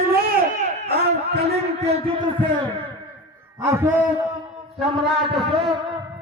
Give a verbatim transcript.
और कलिंग के युद्ध से अशोक सम्राट अशोक